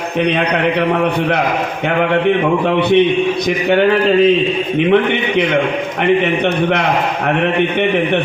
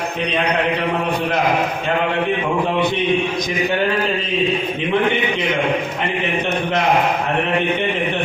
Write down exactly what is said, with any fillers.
त्यांनी या कार्यक्रमाला सुद्धा या भागातील बहुतांशी शेतकऱ्यांना त्यांनी निमंत्रित केलं आणि त्यांचा सुद्धा आदरातिथ्य त्यांचा